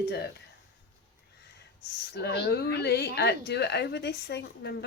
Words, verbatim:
Up. Slowly uh, do it over this thing, remember?